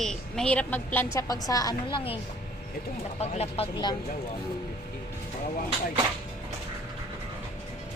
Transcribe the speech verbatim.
Eh, mahirap magplansya pag sa ano lang eh. Ito lapag-lapag lang. Hmm.